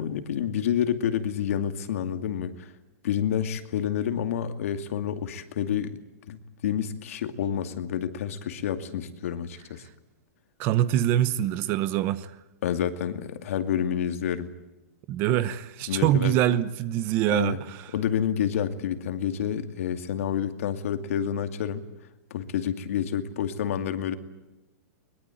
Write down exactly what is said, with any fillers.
Ne bileyim birileri böyle bizi yanıltsın anladın mı? Birinden şüphelenelim ama e, sonra o şüphelediğimiz kişi olmasın. Böyle ters köşe yapsın istiyorum açıkçası. Kanıt izlemişsindir sen o zaman. Ben zaten her bölümünü izliyorum. Değil mi? Şimdiye Çok kadar güzel bir dizi aynen. ya. O da benim gece aktivitem. Gece e, Sena uyuduktan sonra televizyonu açarım. Bu gece gece boş zamanlarım öyle